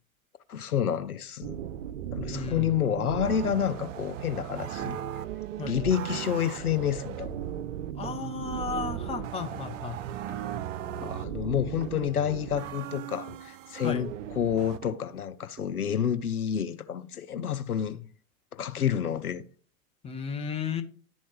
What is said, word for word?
そうなんです。なんかそこにもう、あれがなんかこう変な話、はい。履歴書 エスエヌエス みたいな。ああ、はあはあはあはあ。あの、もう本当に大学とか、はい。専攻とか、なんかそういう エムビーエー とかも全部あそこに書けるので、うーん。